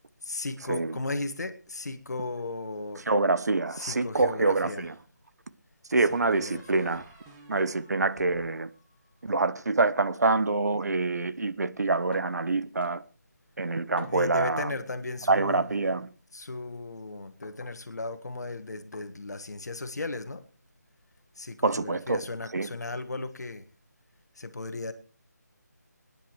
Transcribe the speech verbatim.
Psico, Sí, ¿cómo dijiste? Psico... geografía, Psicogeografía. psicogeografía. Sí, es una Psicogeografía. disciplina, una disciplina que los artistas están usando, eh, investigadores, analistas en el Ok, campo de debe la, tener también la su, geografía. su, debe tener su lado como de, de- de las ciencias sociales, ¿no? Por Psicogeografía supuesto, suena, sí. suena algo a lo que se podría